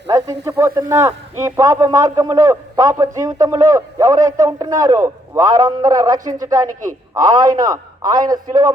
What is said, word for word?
నశించిపోతున్న ఈ పాప మార్గములో పాప జీవితంలో ఎవరైతే ఉంటున్నారో వారందరూ రక్షించటానికి ఆయన ఆయన శిలువ